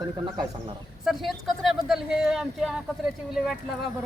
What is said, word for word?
त्यांना काय सांगणार सर? हेच कचऱ्याबद्दल, हे आमच्या कचऱ्याची विल्हेवाट लावा बरं.